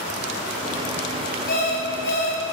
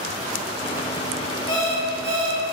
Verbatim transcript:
(no speech)